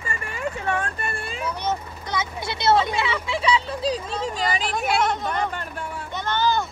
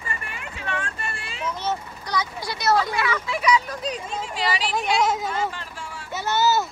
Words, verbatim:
ਚਲਾਉਣ ਤੇ ਦੇ ਕਲੱਚ ਛੱਡਿਓ ਹੌਲੀ ਹੌਲੀ ਆਪੇ ਕਰ ਲੂੰਗੀ ਇੰਨੀ ਨਿਆਣੀ ਨਹੀਂ ਬਣਦਾ ਵਾ। ਚਲੋ